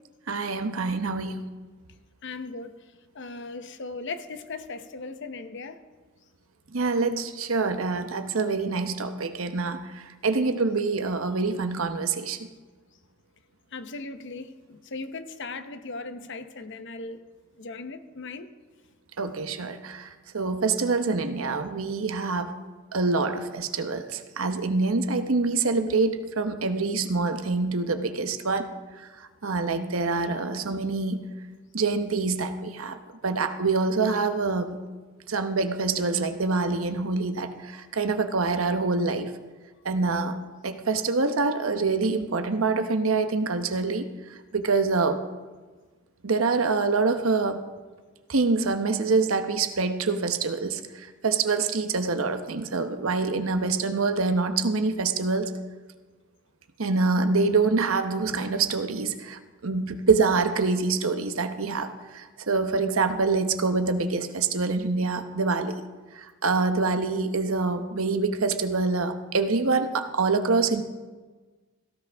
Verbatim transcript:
I am fine. How are you? I'm good. Uh, so let's discuss festivals in India. Yeah, let's sure. Uh, that's a very nice topic, and uh, I think it will be a, a very fun conversation. Absolutely. So you can start with your insights and then I'll join with mine. Okay, sure. So, festivals in India, we have a lot of festivals. As Indians, I think we celebrate from every small thing to the biggest one. Uh, like there are uh, so many Jayantis that we have, but uh, we also have uh, some big festivals like Diwali and Holi that kind of acquire our whole life. And uh, like festivals are a really important part of India, I think, culturally, because uh, there are a lot of uh, things or messages that we spread through festivals. Festivals teach us a lot of things. Uh, while in a Western world, there are not so many festivals, and uh, they don't have those kind of stories, b- bizarre, crazy stories that we have. So, for example, let's go with the biggest festival in India, Diwali. Uh, Diwali is a very big festival. Uh, everyone uh, all across in